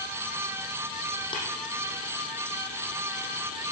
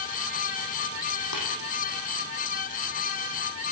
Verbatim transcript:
(no speech)